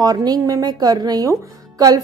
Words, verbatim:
Morning में मैं कर रही हूँ। कल